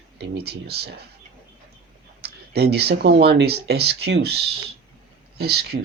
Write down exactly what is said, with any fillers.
limiting yourself. Then the second one is excuse. Excuse.